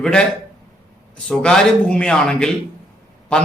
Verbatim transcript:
ഇവിടെ സ്വകാര്യ ഭൂമിയാണെങ്കിൽ